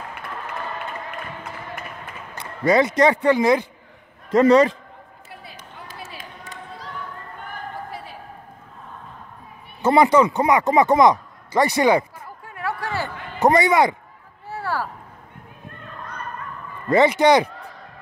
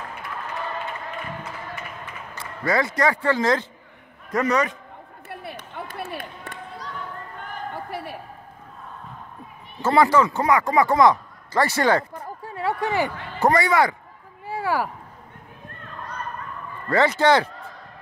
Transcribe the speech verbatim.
Vel gert, Fjölnir. Kemur. Ákveðnir. Ákveðnir. Kom Anton, koma, koma, koma. Glæsilegt. Ákveðnir, ákveðnir. Koma Ívar. Vel gert.